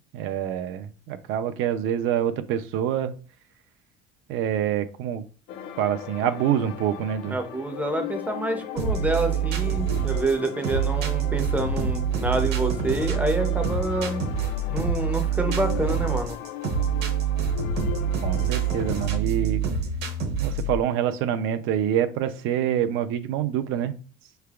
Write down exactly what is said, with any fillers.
É, acaba que às vezes a outra pessoa, é, como fala assim, abusa um pouco, né? do- Abusa, ela vai pensar mais tipo no dela, assim, às vezes dependendo, não pensando nada em você, aí acaba não, não ficando bacana, né, mano? Com certeza, mano. E como você falou, um relacionamento aí é pra ser uma via de mão dupla, né?